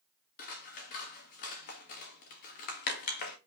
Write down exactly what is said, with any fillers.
(no speech)